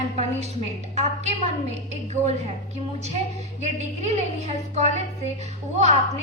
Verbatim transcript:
And punishment. आपके मन में एक गोल है कि मुझे ये डिग्री लेनी है इस कॉलेज से, वो आपने